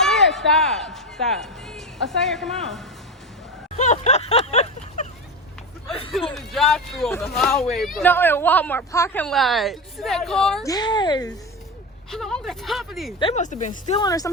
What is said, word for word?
Here, stop. Stop. Oh, Sawyer, come on. I'm doing the drive-thru on the highway, bro. No, in Walmart parking lot. Did you see that car? Yes. Hold on, I don't got time for this. They must have been stealing or something.